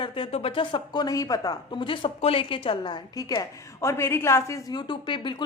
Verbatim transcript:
करते हैं तो बच्चा सबको नहीं पता, तो मुझे सबको लेके चलना है, ठीक है। और मेरी क्लासेस यूट्यूब पे बिल्कुल